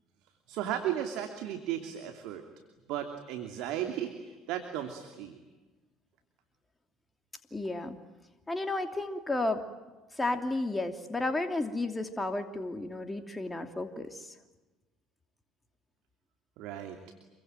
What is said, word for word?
So happiness actually takes effort, but anxiety, that comes free. Yeah. And you know, I think uh, sadly, yes, but awareness gives us power to, you know, retrain our focus. Right.